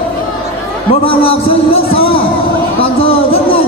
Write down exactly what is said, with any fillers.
Một bàn học sinh nước sau, còn giờ rất nhanh.